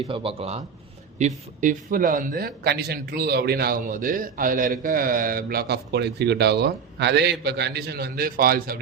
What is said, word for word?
இஃபை பார்க்கலாம். இஃப் இஃப்பில் வந்து condition true அப்படின்னு ஆகும்போது அதில் இருக்க பிளாக் ஆஃப் கோட் எக்ஸிக்யூட் ஆகும். அதே இப்போ கண்டிஷன் வந்து ஃபால்ஸ் அப்படி